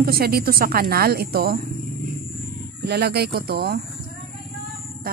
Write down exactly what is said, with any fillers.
ko siya dito sa kanal. Ito ilalagay ko to.